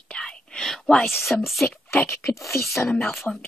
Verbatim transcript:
die. Why, some sick feck could feast on a malformed